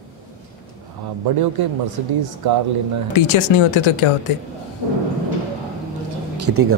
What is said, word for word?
हाँ, बड़े होके मर्सिडीज कार लेना है। टीचर्स नहीं होते तो क्या होते? खेती कर